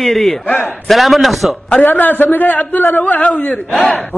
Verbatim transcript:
يري سلام النقص أريانا سميكي عبد الله نواحه ويري